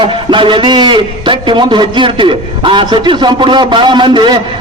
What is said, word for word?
ನಾವು ಎಲ್ಲಿ ತಟ್ಟಿ ಮುಂದೆ ಹೆಜ್ಜೆ ಇಡ್ತೀವಿ. ಆ ಸಚಿವ ಸಂಪುಟದಾಗ ಬಹಳ ಮಂದಿ